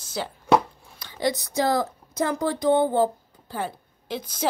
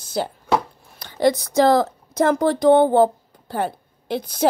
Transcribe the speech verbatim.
It's the temple door wall pad. It's set.